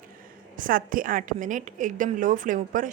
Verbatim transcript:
સાતથી આઠ મિનિટ એકદમ લો ફ્લેમ ઉપર